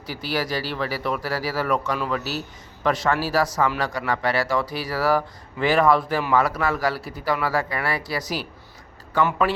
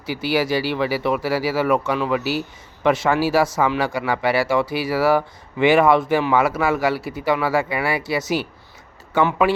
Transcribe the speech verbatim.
ਸਥਿਤੀ ਹੈ ਜਿਹੜੀ ਵੱਡੇ ਤੌਰ 'ਤੇ ਰਹਿੰਦੀ ਹੈ ਤਾਂ ਲੋਕਾਂ ਨੂੰ ਵੱਡੀ ਪਰੇਸ਼ਾਨੀ ਦਾ ਸਾਹਮਣਾ ਕਰਨਾ ਪੈ ਰਿਹਾ। ਤਾਂ ਉੱਥੇ ਜਦੋਂ ਵੇਅਰ ਹਾਊਸ ਦੇ ਮਾਲਕ ਨਾਲ ਗੱਲ ਕੀਤੀ ਤਾਂ ਉਹਨਾਂ ਦਾ ਕਹਿਣਾ ਹੈ ਕਿ ਅਸੀਂ ਕੰਪਨੀ